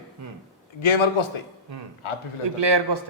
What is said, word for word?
గేమర్కి వస్తాయి, హ్యాపీ ప్లేయర్కి వస్తాయి.